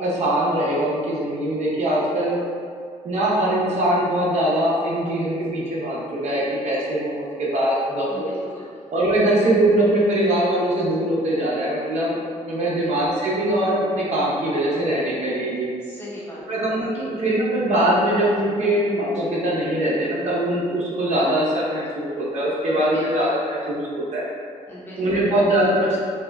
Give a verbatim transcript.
आसान रहेगा उनकी ज़िंदगी में। देखिए आजकल ना हर इंसान बहुत ज़्यादा इन चीज़ों के पीछे भाग चुका है कि पैसे हों उसके पास, वक़्त हो बिल्कुल। और वो घर से दूर अपने परिवार वालों से दूर होते जा रहा है मतलब अगर दिमाग से भी और अपने काम की वज़ह से रहने के लिए भी। सही बात मैं है। कहूँगा कि फिर ना फिर बाद में जब उनके माता-पिता नहीं रहते ना तब उन उसको ज़्यादा असर महसूस होता है, उसके बाद उन्हें ज़्यादा महसूस होता है। उन्हें बिल्कुल। बहुत ज़्यादा पछ